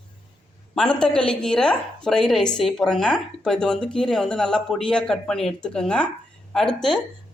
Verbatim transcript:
மணத்தக்காளி கீரை fry rice செய்ய போகிறேங்க. இப்போ இது வந்து கீரையை வந்து நல்லா பொடியாக கட் பண்ணி எடுத்துக்கோங்க. அடுத்து